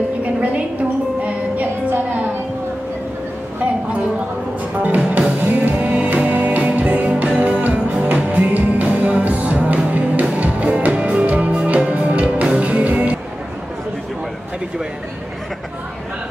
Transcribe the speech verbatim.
you can relate to, and yeah, sana ayun, makakita ka. Video ba yan?